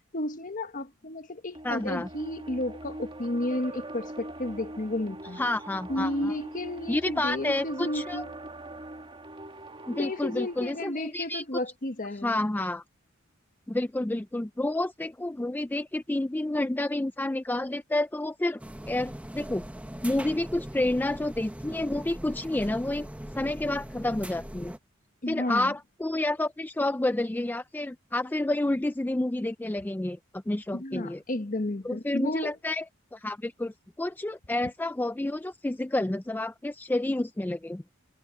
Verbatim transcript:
तो उसमें ना आपको मतलब एक हाँ अलग हाँ ही लोग का ओपिनियन, एक पर्सपेक्टिव देखने को मिलता है। हाँ हाँ हाँ हाँ। लेकिन ये ये भी जो बात है बेफिजूल कुछ। का, बिल्कुल बेफिजूल बिल्कुल, की जैसे अगर मूवी देखें तो भी कुछ। वक्त ही जाया हाँ है। हाँ। बिल्कुल बिल्कुल, रोज देखो मूवी देख के तीन तीन घंटा भी इंसान निकाल देता है, तो वो फिर ए, देखो, मूवी भी कुछ प्रेरणा जो देती है वो भी कुछ ही है ना, वो एक समय के बाद खत्म हो जाती है। फिर हाँ आपको या तो अपने शौक बदलिए, या फिर आप फिर वही उल्टी सीधी मूवी देखने लगेंगे अपने शौक के हाँ, लिए। एकदम तो फिर एकदम वो। मुझे लगता है, हाँ बिल्कुल, कुछ ऐसा हॉबी हो जो फिजिकल, मतलब आपके शरीर उसमें लगे।